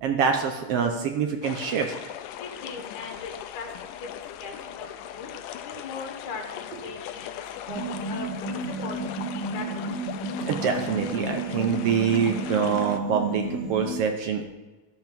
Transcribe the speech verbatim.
And that's a, uh significant shift. It is, and the infrastructure is catching up too. Even more charging stations, walking hubs, it's a positive feedback loop. Definitely, I think the uh, public perception